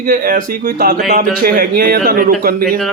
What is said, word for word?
ਐਸੀ ਕੋਈ ਤਾਕਤਾਂ ਪਿੱਛੇ ਹੈਗੀਆਂ ਜਾਂ ਤੁਹਾਨੂੰ ਰੋਕਣ ਦੀਆਂ?